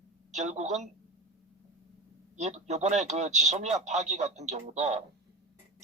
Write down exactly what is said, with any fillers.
결국은 이번에 그 지소미아 파기 같은 경우도